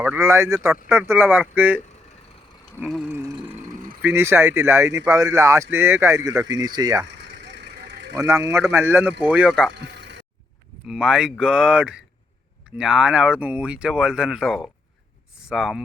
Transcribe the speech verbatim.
അവിടെയുള്ള അതിൻ്റെ തൊട്ടടുത്തുള്ള വർക്ക് ഫിനിഷ് ആയിട്ടില്ല. ഇനിയിപ്പോൾ അവർ ലാസ്റ്റിലേക്കായിരിക്കും കേട്ടോ ഫിനിഷ് ചെയ്യുക. ഒന്ന് അങ്ങോട്ട് മെല്ലെ ഒന്ന് പോയി നോക്കാം. മൈ ഗോഡ്, ഞാൻ അവിടെ നിന്ന് ഊഹിച്ച പോലെ തന്നെ കേട്ടോ സം